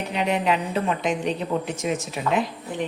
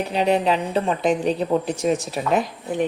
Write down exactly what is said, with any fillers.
ഇതിനിടെ ഞാൻ രണ്ട് മുട്ട ഇതിലേക്ക് പൊട്ടിച്ച് വെച്ചിട്ടുണ്ട്. ഇതിലേക്ക്